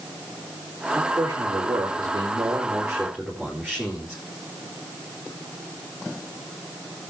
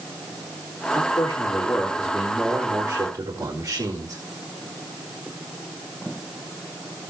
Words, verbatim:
Each portion of the work has been more and more shifted upon machines.